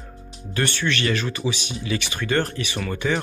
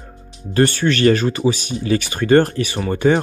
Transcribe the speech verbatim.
Dessus, j'y ajoute aussi l'extrudeur et son moteur.